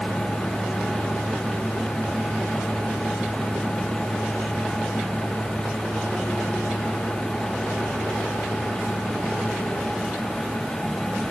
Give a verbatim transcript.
(no speech)